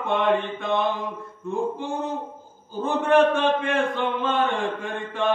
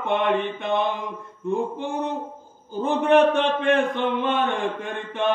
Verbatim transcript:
पाळिता रूप रुद्र तपे संहार करिता